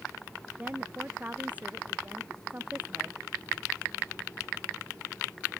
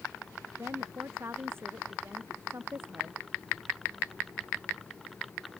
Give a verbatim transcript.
Then the poor traveling servant began to thump his head.